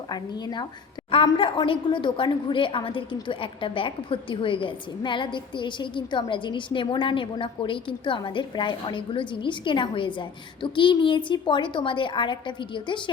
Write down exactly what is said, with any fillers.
আর নিয়ে নাও। আমরা অনেকগুলো দোকান ঘুরে আমাদের কিন্তু একটা ব্যাগ ভর্তি হয়ে গেছে। মেলা দেখতে এসেই কিন্তু আমরা জিনিস নেব না নেব না করেই কিন্তু আমাদের প্রায় অনেকগুলো জিনিস কেনা হয়ে যায়। তো কী নিয়েছি পরে তোমাদের আর একটা ভিডিওতে